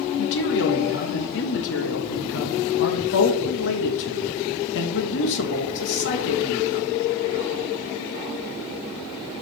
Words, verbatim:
Material income and immaterial income are both related to and reducible to psychic income.